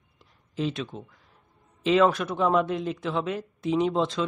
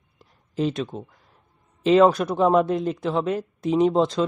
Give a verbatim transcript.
এইটুকু। এই অংশটুকু আমাদের লিখতে হবে তিনি বছর